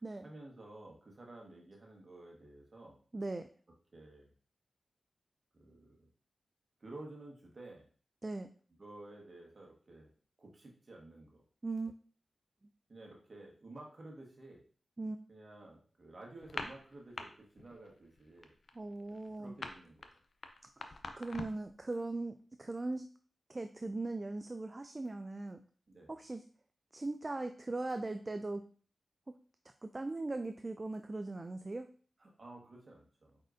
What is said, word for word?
네. 하면서 그 사람 얘기하는 거에 대해서 네. 이렇게 그 들어주는 주되 네. 그거에 대해서 이렇게 곱씹지 않는 거. 음. 그냥 이렇게 음악 흐르듯이 음. 그냥 그 라디오에서 음악 흐르듯이 이렇게 지나가듯이 오. 그렇게 듣는 거예요. 그러면은 그런 그렇게 듣는 연습을 하시면은 네. 혹시 진짜 들어야 될 때도 혹 자꾸 딴 생각이 들거나 그러진 않으세요? 아 그러지 않죠.